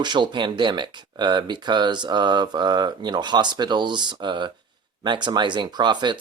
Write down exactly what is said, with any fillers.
social pandemic uh, because of uh, you know hospitals uh, maximizing profits.